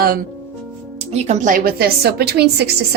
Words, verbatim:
Um, you can play with this. So between six to seven